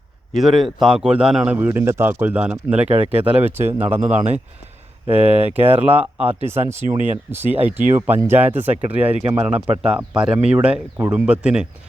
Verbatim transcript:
ഇതൊരു താക്കോൽദാനാണ്, വീടിൻ്റെ താക്കോൽദാനം. ഇന്നലെ കിഴക്കേത്തല വെച്ച് നടന്നതാണ്. Kerala artisans union C I T U panchayat secretary ആയിരിക്കാൻ മരണപ്പെട്ട പരമിയുടെ കുടുംബത്തിന്